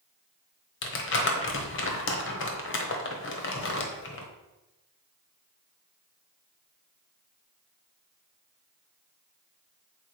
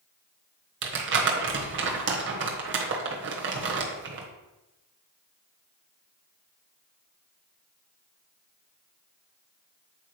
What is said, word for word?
(no speech)